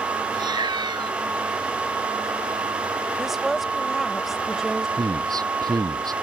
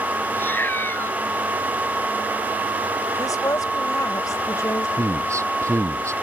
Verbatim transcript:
This was perhaps the very... Please, please.